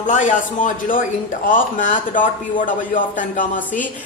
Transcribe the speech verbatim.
S modulo int of math dot pow of ten comma c